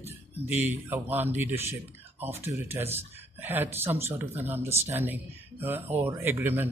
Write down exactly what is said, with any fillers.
the Afghan leadership after it has had some sort of an understanding uh, or agreement